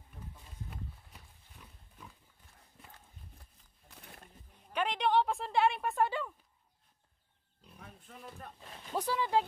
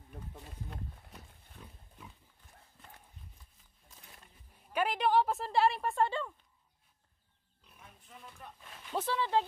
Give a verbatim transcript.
Nagtamas mo. Kari dong, oh, pasunda rin pasaw dong. Musunod na. Musunod na.